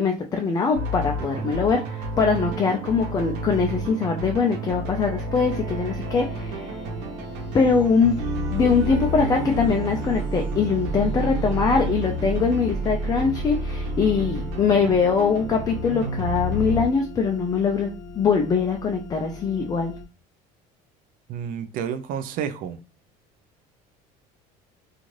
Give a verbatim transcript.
está terminado para podérmelo ver, para no quedar como con, con ese sinsabor de bueno, ¿qué va a pasar después? Y que yo no sé qué. Pero un, de un tiempo para acá que también me desconecté y lo intento retomar y lo tengo en mi lista de Crunchy y me veo un capítulo cada mil años, pero no me logro volver a conectar así igual. Mm, te doy un consejo.